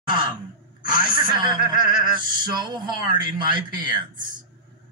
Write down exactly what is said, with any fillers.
Um, I sung so hard in my pants.